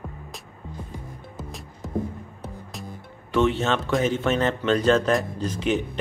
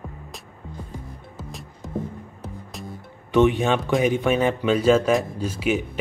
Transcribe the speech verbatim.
तो यहाँ आपको हैरीफाइन ऐप मिल जाता है जिसके